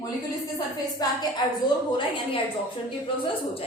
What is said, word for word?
Molecule इसके surface पे आके एडजॉर्ब हो रहा है यानी एडजॉर्प्शन की प्रोसेस हो जाए।